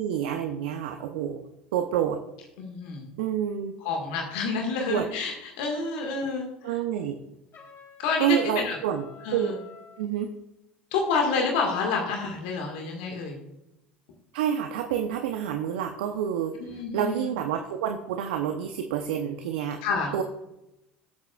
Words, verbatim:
หนีอะไรอย่างเงี้ยค่ะ โอ้โฮ ตัวโปรด อื้อฮือ อืม ของหนัก ทั้งนั้นเลย ส่วน เออ ๆ ใช่ ก็อันเอนี้ก็๊ แลจะ้เวสป็นแบบ ่วน เออ คือ อือฮึ ทุกวันเลยหรือเปล่าคะ หลังอาหารเลยเหรอ หรือยังไงเอ่ย? ใช่ค่ะ ถ้าเป็น ถ้าเป็นอาหารมื้อหลัก ก็คือ อืแล้วยิ่งม แบบว่าทุกวันพุธอะค่ะ ลด ยี่สิบเปอร์เซ็นต์ ทีเนี้ยค่ะ ตัว